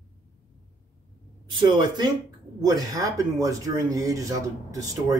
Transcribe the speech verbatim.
So I think what happened was during the ages, how the, the story